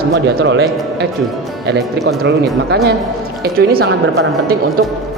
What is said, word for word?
semua diatur oleh E C U, Electric Control Unit. Makanya E C U ini sangat berperan penting untuk